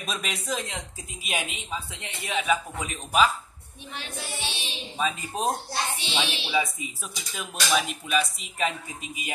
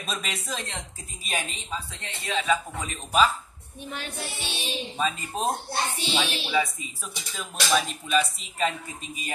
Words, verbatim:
Berbezanya ketinggian ni maksudnya ia adalah pemboleh ubah manipulasi. Manipulasi. Manipulasi. So kita memanipulasikan ketinggian